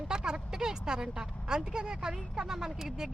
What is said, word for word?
కరెక్ట్గా ఇస్తారంట. అందుకనే కడిగి కన్నా మనకి